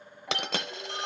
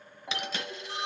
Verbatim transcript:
(no speech)